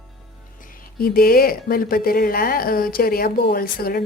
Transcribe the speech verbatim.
ഇതേ വലുപ്പത്തിലുള്ള ചെറിയ ബോൾസുകൾ